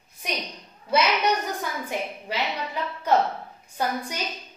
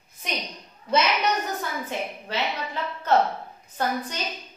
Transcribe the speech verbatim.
See, when does the sun set? When मतलब कब? Sunset